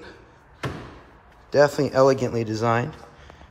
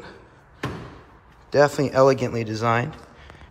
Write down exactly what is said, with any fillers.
Definitely elegantly designed.